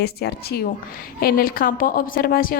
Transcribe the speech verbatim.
este archivo. En el campo observación